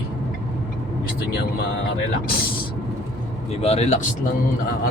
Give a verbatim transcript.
gusto niyang ma-relax, di ba? Relax lang, nakaka